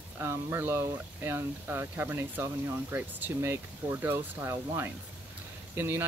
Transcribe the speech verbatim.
um, Merlot and uh, Cabernet Sauvignon grapes to make Bordeaux-style wines. In the United